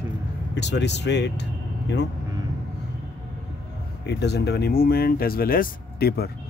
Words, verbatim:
Hmm. It's very straight, you know. Hmm. It doesn't have any movement as well as taper.